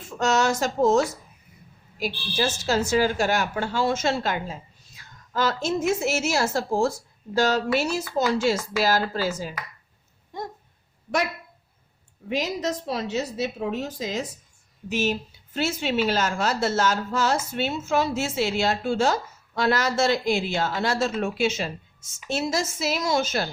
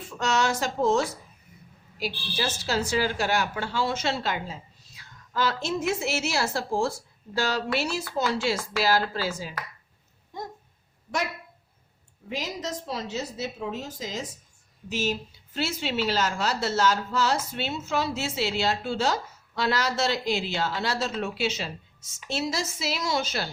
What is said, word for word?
Suppose एक just consider करा, आपण हा ओशन काढलाय. In this area suppose the many sponges they are present, but when the sponges they produces the free swimming larva, the larva swim from this area to the another area, another location in the same ocean.